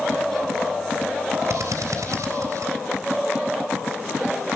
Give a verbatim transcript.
(no speech)